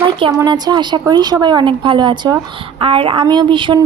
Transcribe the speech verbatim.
সবাই কেমন আছো? আশা করি সবাই অনেক ভালো আছো। আর আমিও ভীষণ